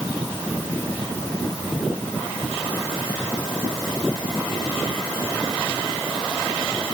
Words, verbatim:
(no speech)